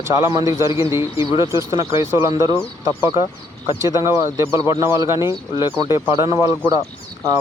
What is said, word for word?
చాలామందికి జరిగింది. ఈ వీడియో చూస్తున్న క్రైస్తవులందరూ తప్పక ఖచ్చితంగా దెబ్బలు పడిన వాళ్ళు కానీ లేకుంటే పడని వాళ్ళు కూడా